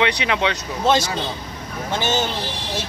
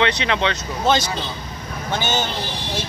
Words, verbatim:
বয়সী না বয়স্ক? বয়স্ক, মানে এই